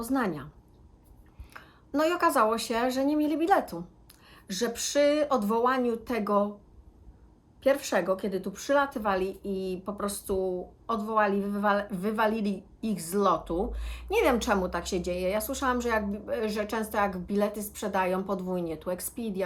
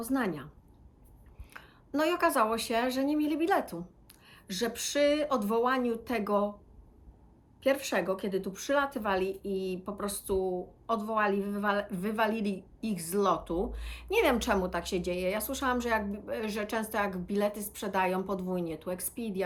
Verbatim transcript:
Poznania. No i okazało się, że nie mieli biletu, że przy odwołaniu tego pierwszego, kiedy tu przylatywali i po prostu odwołali, wywal, wywalili ich z lotu. Nie wiem, czemu tak się dzieje. Ja słyszałam, że, jak, że często jak bilety sprzedają podwójnie, tu Expedia,